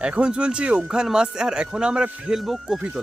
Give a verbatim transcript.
এখন চলছে অঘ্রান মাস আর এখন আমরা ফেলবো কফি তোলা।